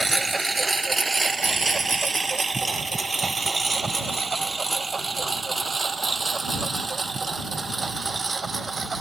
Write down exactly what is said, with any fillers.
(no speech)